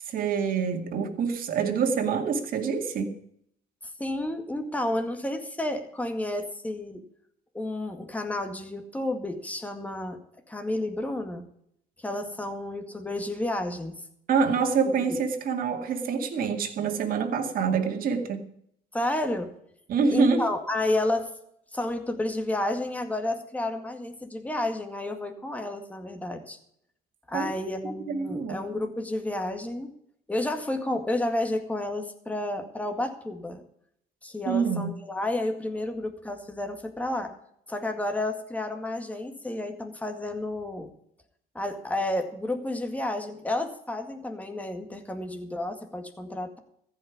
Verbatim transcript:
Você o curso é de duas semanas que você disse? Sim, então, eu não sei se você conhece um canal de YouTube que chama Camila e Bruna, que elas são YouTubers de viagens. Ah, nossa, eu conheci esse canal recentemente, tipo, na semana passada, acredita? Sério? Então, Uhum. aí elas são YouTubers de viagem e agora elas criaram uma agência de viagem. Aí eu vou ir com elas, na verdade. Ah, Aí é um, é um legal. grupo de viagem. Eu já fui com, eu já viajei com elas para para Ubatuba, que elas são de Hum. lá, e aí o primeiro grupo que elas fizeram foi para lá. Só que agora elas criaram uma agência e aí estão fazendo a- é, grupos de viagem. Elas fazem também, né, intercâmbio individual, você pode contratar.